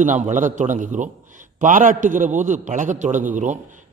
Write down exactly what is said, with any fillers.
நாம் வளரத் தொடங்குகிறோம். பாராட்டுகிற போது பழகத் தொடங்குகிறோம்.